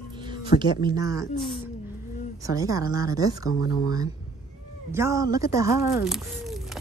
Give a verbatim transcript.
forget-me-nots. So they got a lot of this going on. Y'all, look at the hugs.